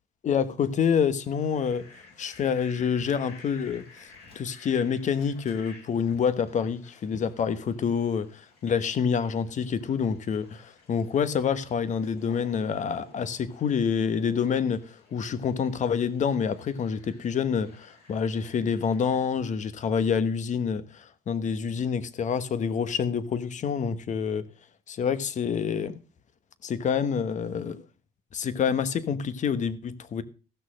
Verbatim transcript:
Et à côté, euh, sinon, euh, je fais, je gère un peu le- tout ce qui est mécanique euh, pour une boîte à Paris qui fait des appareils photo, euh, de la chimie argentique et tout. Donc, euh, donc ouais, ça va, je travaille dans des domaines euh, a- assez cool et, et des domaines où je suis content de travailler dedans. Mais après, quand j'étais plus jeune, euh, bah, j'ai fait des vendanges, j'ai travaillé à l'usine, euh, dans des usines, et cetera, sur des grosses chaînes de production. Donc, euh, c'est vrai que c'est, c'est quand même, euh, c'est quand même assez compliqué au début de trouver.